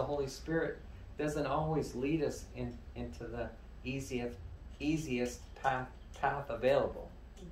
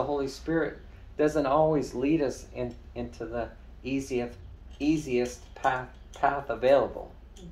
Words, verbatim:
The Holy Spirit doesn't always lead us in, into the easiest, easiest path, path available.